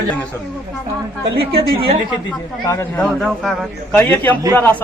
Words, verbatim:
sir लिख के दीजिए, लिख के दीजिए कागज, दो दो कागज, कहिए कि हम पूरा राशन